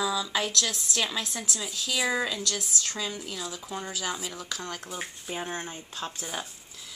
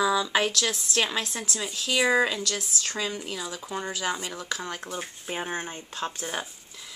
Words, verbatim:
Um, I just stamped my sentiment here and just trimmed, you know, the corners out, made it look kind of like a little banner, and I popped it up.